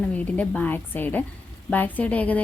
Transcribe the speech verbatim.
വീടിൻ്റെ back side back side ഏകദേശം